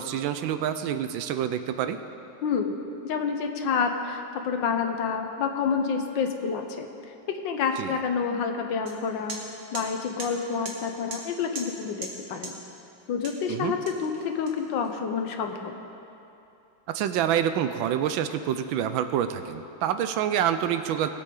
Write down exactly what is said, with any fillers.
সৃজনশীল উপায় আছে যেগুলো চেষ্টা করে দেখতে পারি? হুম, যেমন এই যে ছাদ, তারপরে বারান্দা বা কমন যে স্পেস গুলো আছে, এখানে গাছ জি। লাগানো, হালকা ব্যায়াম করা বা এই যে গল্প আড্ডা করা, এগুলো কিন্তু করে দেখতে পারেন। প্রযুক্তির হু, হু। সাহায্যে দূর থেকেও কিন্তু অংশগ্রহণ সম্ভব। আচ্ছা, যারা এরকম ঘরে বসে আসলে প্রযুক্তি ব্যবহার করে থাকেন, তাদের সঙ্গে আন্তরিক যোগাযোগ